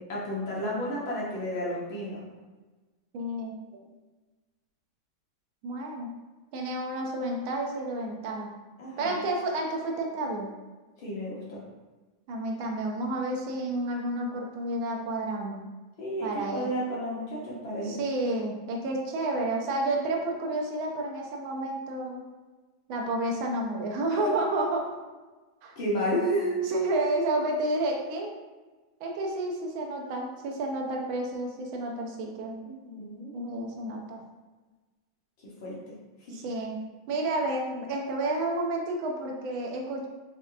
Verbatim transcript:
Apuntar la bola para que le dé a los pinos. Sí, bueno, tiene uno su ventaja y su desventaja. Pero el Ajá, que, fu- el que fuiste está bien. sí, me gustó. A mí también. Vamos a ver si en alguna oportunidad cuadramos Sí, hay que para ir. cuadrar con los muchachos para ir. Sí, es que es chévere. O sea, yo entré por curiosidad, pero en ese momento la pobreza no me dejó. Qué mal. Sí, en ese momento dije, ¿qué? Es que sí, sí se nota, sí se nota el precio, sí se nota el sitio, Ujú. eh, se nota. Qué fuerte. Sí. Mira, a ver, este voy a dejar un momentico porque escuché